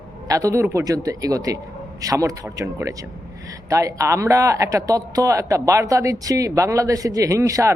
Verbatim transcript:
এতদূর পর্যন্ত এগোতে সামর্থ্য অর্জন করেছেন। তাই আমরা একটা তথ্য, একটা বার্তা দিচ্ছি, বাংলাদেশে যে হিংসা